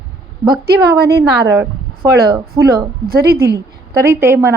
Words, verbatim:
भक्तिभावाने नारळ, फळं, फुलं जरी दिली तरी ते मना